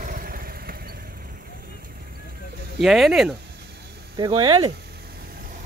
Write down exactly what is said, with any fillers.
E aí, Nino? Pegou ele?